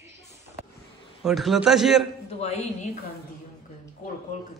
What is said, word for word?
उठ खलोता शेर दवाई नहीं खाती कोल कोल